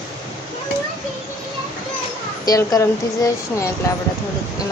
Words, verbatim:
તેલ ગરમ થઈ જાય છે ને એટલે આપણે થોડીક